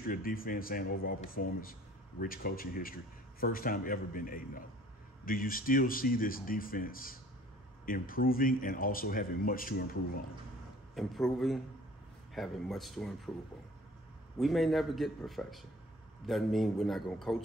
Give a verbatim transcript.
of defense and overall performance, rich coaching history. First time ever been eight and oh. Do you still see this defense improving and also having much to improve on? Improving, having much to improve on. We may never get perfection. Doesn't mean we're not going to coach